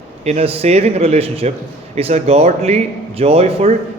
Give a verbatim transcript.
in a saving relationship is a godly, joyful,